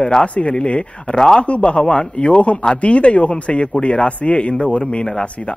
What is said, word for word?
ராசிகளிலே ராகு பகவான் யோகம் அதீத யோகம் செய்யக்கூடிய ராசியே இந்த ஒரு மீன ராசி தான்.